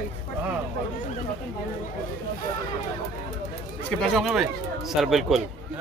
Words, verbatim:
इसके पैसे होंगे भाई? सर बिल्कुल।